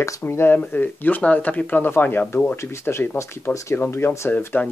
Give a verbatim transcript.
Jak wspominałem, już na etapie planowania było oczywiste, że jednostki polskie lądujące w Danii